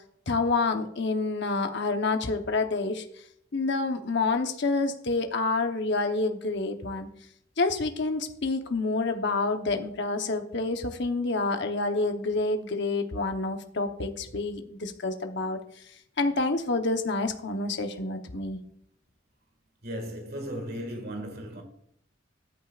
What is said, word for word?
Tawang in uh, Arunachal Pradesh. The monsters, they are really a great one. Just we can speak more about the impressive place of India, really a great, great one of topics we discussed about. And thanks for this nice conversation with me. Yes, it was a really wonderful